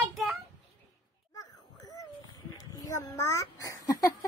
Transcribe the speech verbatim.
Mama.